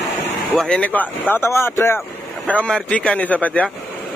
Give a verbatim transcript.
Wah ini kok tahu-tahu ada P O Mardika nih sobat ya.